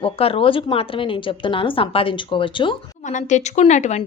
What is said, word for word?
ఒక రోజుకు మాత్రమే నేను చెప్తున్నాను సంపాదించుకోవచ్చు. మనం తెచ్చుకున్నటువంటి